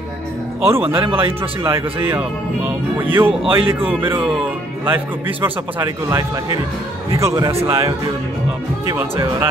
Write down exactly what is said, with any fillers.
अरु भन्दा नि मलाई इन्ट्रेस्टिङ लागेको चाहिँ यो अहिलेको मेरो लाइफको बीस वर्ष पछाडिको लाइफलाई फेरि रिकल गरेर जस्तो लाग्यो। त्यो के भन्छ